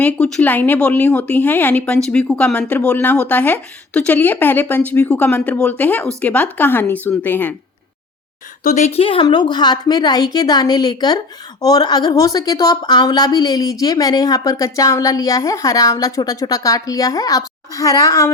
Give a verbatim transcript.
में कुछ लाइनें बोलनी होती हैं, यानी पंचभिखु का मंत्र बोलना होता है। तो चलिए पहले पंचभिखु का मंत्र बोलते हैं, उसके बाद कहानी सुनते हैं। तो देखिए हम लोग हाथ में राई के दाने लेकर, और अगर हो सके तो आप आंवला भी ले लीजिए। मैंने यहाँ पर कच्चा आंवला लिया है, हरा आंवला छोटा छोटा काट लिया है। आप हरा आंवला